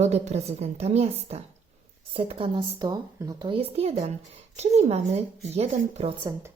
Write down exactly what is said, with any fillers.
nagrody prezydenta miasta. Setka na sto, no to jest jeden, czyli mamy jeden procent